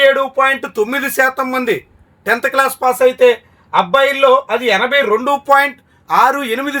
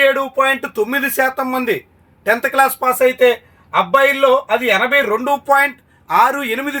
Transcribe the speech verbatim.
ఏడు పాయింట్ తొమ్మిది శాతం మంది టెన్త్ క్లాస్ పాస్ అయితే, అబ్బాయిల్లో అది ఎనభై రెండు పాయింట్ ఆరు ఎనిమిది